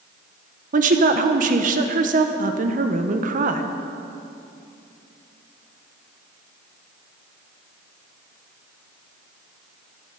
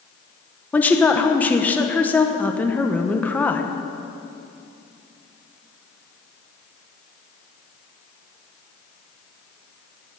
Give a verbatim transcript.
When she got home, she shut herself up in her room and cried.